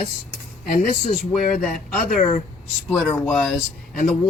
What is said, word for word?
And this is where that other splitter was, and the